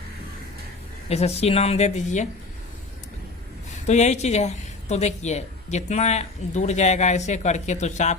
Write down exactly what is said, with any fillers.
SSC नाम दे दीजिए। तो यही चीज़ है। तो देखिए जितना दूर जाएगा ऐसे करके तो चाप